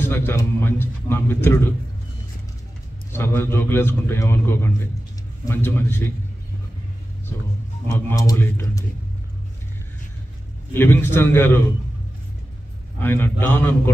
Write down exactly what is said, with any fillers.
నాకు చాలా మంచి నా మిత్రుడు, సరదాగా జోకులు వేసుకుంటే ఏమనుకోకండి, మంచి మనిషి. సో మాకు మామూలు ఏంటంటే లివింగ్స్టన్ గారు ఆయన డాన్ అనుకో